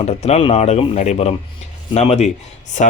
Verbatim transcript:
மன்றத்தினால் நாடகம் நடைபெறும். நமது ச